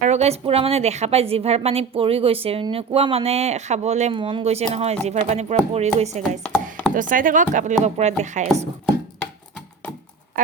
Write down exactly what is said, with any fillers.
আৰু গাইজ পূৰা মানে দেখা পাই জিভাৰ পানী পৰি গৈছে, এনেকুৱা মানে খাবলৈ মন গৈছে নহয়, জিভাৰ পানী পূৰা পৰি গৈছে গাইজ। তো চাই থাকক, আপোনালোকক পূৰা দেখাই আছোঁ।